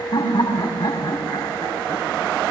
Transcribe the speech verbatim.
(no speech)